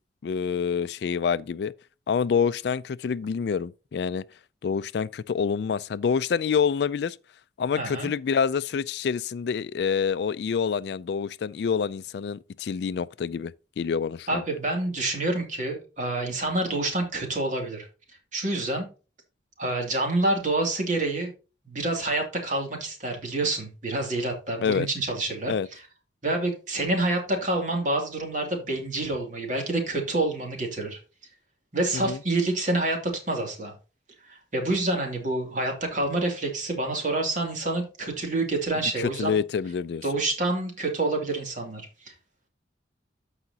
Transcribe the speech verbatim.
e, şeyi var gibi. Ama doğuştan kötülük bilmiyorum. Yani doğuştan kötü olunmaz. Ha, doğuştan iyi olunabilir. Ama Aha. kötülük biraz da süreç içerisinde e, o iyi olan, yani doğuştan iyi olan insanın itildiği nokta gibi geliyor bana şu an. Abi ben düşünüyorum ki e, insanlar doğuştan kötü olabilir. Şu yüzden e, canlılar doğası gereği biraz hayatta kalmak ister biliyorsun. Biraz değil hatta bunun için Evet. çalışırlar. Evet. Ve abi senin hayatta kalman bazı durumlarda bencil olmayı, belki de kötü olmanı getirir. Ve Hı saf hı. iyilik seni hayatta tutmaz asla. Ve bu yüzden hani bu hayatta kalma refleksi bana sorarsan insanı kötülüğü getiren Bir şey. O yüzden kötülüğe itebilir diyorsun. doğuştan kötü olabilir insanlar.